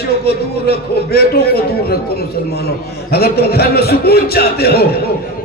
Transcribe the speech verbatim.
को दूर रखो, बेटों को दूर रखो। मुसलमानों, अगर तुम घर में सुकून चाहते हो